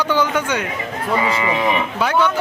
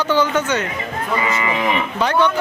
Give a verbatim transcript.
কত বলতেছে? চল্লিশ ভাই কত?